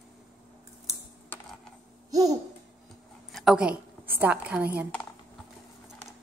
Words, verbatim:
Okay, stop, Callahan.